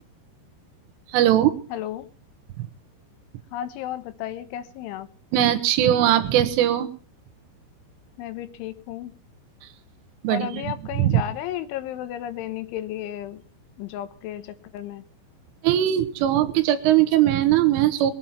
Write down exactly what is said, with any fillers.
Hello. Hello. हाँ जी, और बताइए कैसे हैं आप? मैं अच्छी हूँ, आप कैसे हो? मैं भी ठीक हूँ। और बढ़िया। अभी आप कहीं जा रहे हैं इंटरव्यू वगैरह देने के लिए, जॉब के चक्कर में? नहीं, जॉब के चक्कर में क्या, मैं ना मैं सो